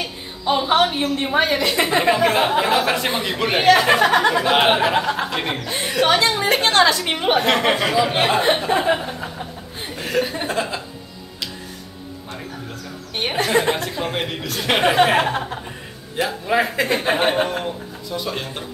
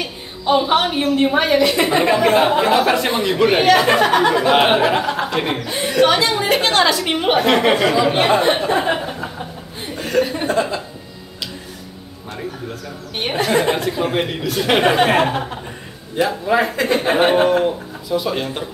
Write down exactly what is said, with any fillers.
Om Hao diem-diem aja deh. Nah, kita, kita versi menghibur ya, kita versi menghibur. Nah, karena ini. Soalnya ngeliriknya nggak ada sini mulu. Mari jelaskan apa? Iya. Ensiklopedi di sini. Ya, mulai. Kalau sosok yang ter